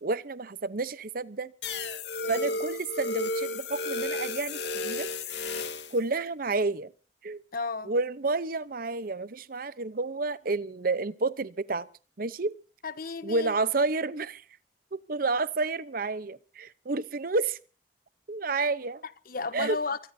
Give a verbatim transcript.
واحنا ما حسبناش الحساب ده. فانا كل السندوتشات بحكم ان انا قلياني كبيره كلها معايا، اه والميه معايا، مفيش معاه غير هو ال- البوتل بتاعته ماشي، حبيبي والعصاير والعصاير معايا، والفلوس معايا. يا امال هو اكتر